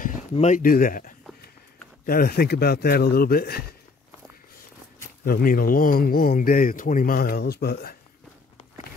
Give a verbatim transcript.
Might do that. Gotta think about that a little bit. It'll mean a long, long day of twenty miles, but